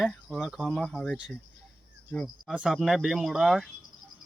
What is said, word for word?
ઓળખવામાં આવે છે। જો આ સાપના બે મોઢા